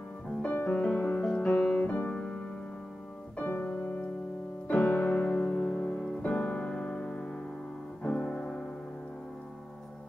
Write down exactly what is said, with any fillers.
(no speech)